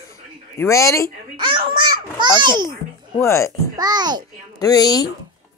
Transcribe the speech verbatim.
You ready? Okay. What? Three,